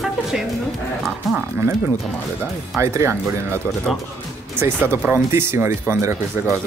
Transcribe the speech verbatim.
Sta piacendo. Ah, ah, non è venuta male, dai. Hai triangoli nella tua rete. No. Sei stato prontissimo a rispondere a queste cose.